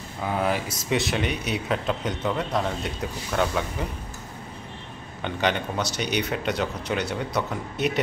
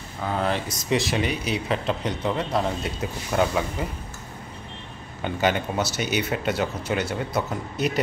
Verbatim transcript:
Specially এই ফ্যাটটা ফেলতে হবে, তা নাহলে দেখতে খুব খারাপ লাগবে। কারণ গাইনেকোমাস্টাই এই ফ্যাটটা যখন চলে যাবে তখন এটা